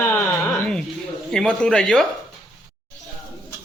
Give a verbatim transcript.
એમાં તું રહેજો.